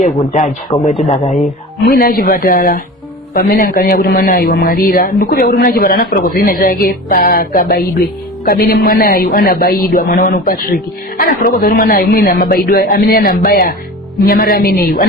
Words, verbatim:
kuntacha komwe tidakayika mwina achipatala pamene ankanya kuti mwanayu amwalira ndikupya kuti mwana chipatala anafuna kuzina chake pa kabaidwe kamene mwanayu anabaidwa mwana wanu Patrick anafuna kuti mwanayu mwina mabaidwe amene anambaya nyamara ameneyu